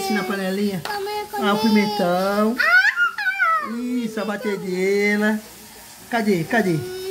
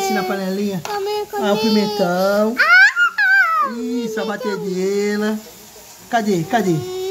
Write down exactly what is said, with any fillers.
Assim na panelinha. Ah, o pimentão. Isso, a batedeira. Cadê? Cadê?